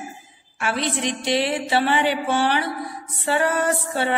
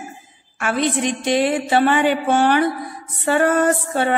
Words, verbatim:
આવી જ રીતે તમારે પણ સરસ કરવા